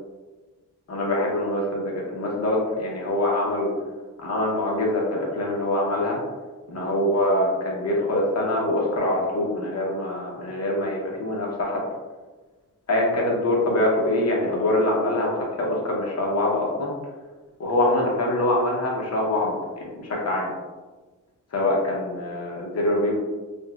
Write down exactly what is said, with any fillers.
انا بحب الممثل ده جدا. ماس دوت يعني هو عمل عمل معجزة في الافلام اللي هو عملها، ان هو كان بيدخل السنة باوسكار على طول من غير ما من غير ما يبقى فيه منافسة حتى، ايا كان الدور طبيعته ايه. يعني الادوار اللي عملها بتاعت فيها اوسكار مش شبه بعض اصلا، وهو عمل الافلام اللي هو عملها مش شبه بعض يعني بشكل عام، سواء كان زيرو ريفيو